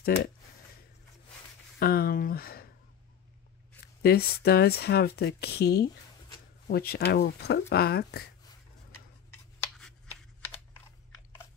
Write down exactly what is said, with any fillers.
it. Um, this does have the key, which I will put back.